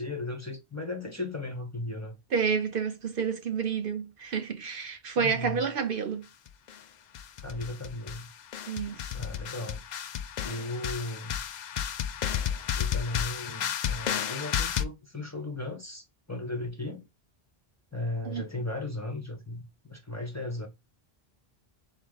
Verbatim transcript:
Eu não sei, mas deve ter tido também no Rock in Rio, né? Teve, teve as pulseiras que brilham. Foi a Uhum. Camila Cabello. Camila Cabello. Isso. Ah, legal. Eu, eu também. Eu já fui, no show- fui no show do Guns quando teve aqui. É, já tem vários anos, já tem acho que mais de dez anos.